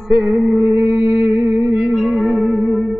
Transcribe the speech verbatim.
Seni